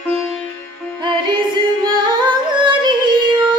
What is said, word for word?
अर्ज़